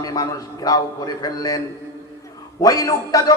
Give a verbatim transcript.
মানুষ ঘেরাও করে ফেললেন। ওই লোকটা